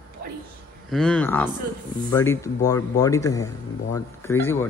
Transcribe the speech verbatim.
हम्म आप बड़ी बॉडी तो है, बहुत क्रेजी बॉडी।